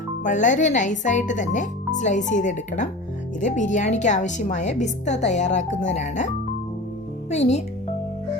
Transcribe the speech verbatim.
വളരെ നൈസായിട്ട് തന്നെ സ്ലൈസ് ചെയ്തെടുക്കണം. ഇത് ബിരിയാണിക്ക് ആവശ്യമായ ബിസ്ത തയ്യാറാക്കുന്നതിനാണ്. അപ്പോൾ ഇനി